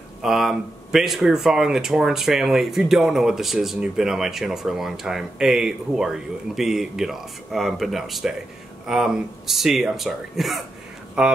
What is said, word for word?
Um, basically, you're following the Torrance family. If you don't know what this is and you've been on my channel for a long time, A, who are you? And B, get off. Um, but no, stay. Um, C, I'm sorry.